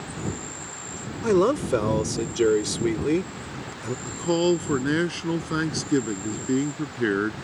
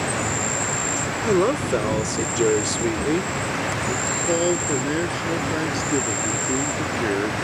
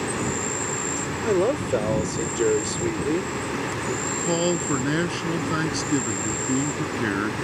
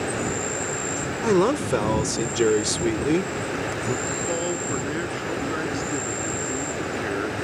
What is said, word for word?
I love fowl, said Jerry sweetly. A call for National Thanksgiving is being prepared